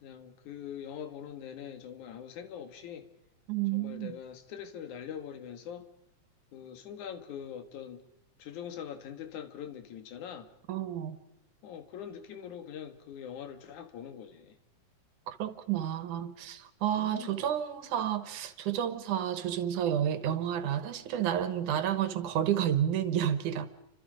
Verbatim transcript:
그냥 그 영화 보는 내내 정말 아무 생각 없이 정말 음, 내가 스트레스를 날려버리면서 그 순간 그 어떤 조종사가 된 듯한 그런 느낌 있잖아. 어, 어, 그런 느낌으로 그냥 그 영화를 쫙 보는 거지. 그렇구나. 와, 음, 조정사, 조정사, 조종사 여, 영화라. 사실은 나랑, 나랑은 좀 거리가 있는 이야기라.